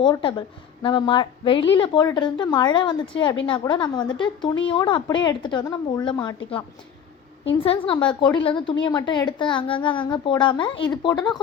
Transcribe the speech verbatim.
Portable. நம்ம ம வெளியில் போட்டுட்டு இருந்துட்டு மழை வந்துச்சு அப்படின்னா கூட நம்ம வந்துட்டு துணியோடு அப்படியே எடுத்துகிட்டு வந்து நம்ம உள்ளே மாட்டிக்கலாம். இன்சென்ஸ் நம்ம கொடியிலேருந்து துணியை மட்டும் எடுத்து அங்கங்கே அங்கங்கே போடாமல் இது போட்டோன்னா